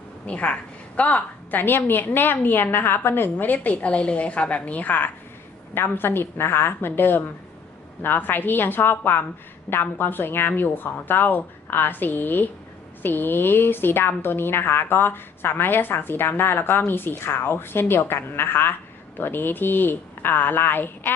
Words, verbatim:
นี่ค่ะก็จะเนียบเนียนแนบเนียนนะคะประหนึ่งไม่ได้ติดอะไรเลยค่ะแบบนี้ค่ะดำสนิทนะคะเหมือนเดิมเนาะใครที่ยังชอบความดำความสวยงามอยู่ของเจ้าอ่าสีสีสีดำตัวนี้นะคะก็สามารถที่จะสั่งสีดำได้แล้วก็มีสีขาวเช่นเดียวกันนะคะตัวนี้ที่อ่าลาย